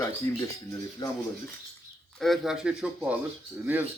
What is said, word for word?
belki yirmi beş bin liraya falan bulabilir. Evet, her şey çok pahalı. Ne yazık